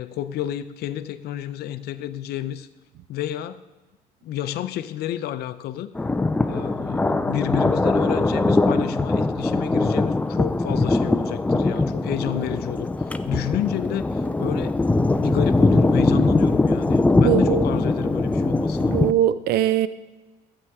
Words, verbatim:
kopyalayıp kendi teknolojimize entegre edeceğimiz veya yaşam şekilleriyle alakalı birbirimizden öğreneceğimiz, paylaşıma, etkileşime gireceğimiz çok fazla şey olacaktır ya. Çok heyecan verici olur. Düşününce bile böyle bir garip oluyorum, heyecanlanıyorum yani. Ben de çok arzu ederim böyle bir şey olmasını. Bu e,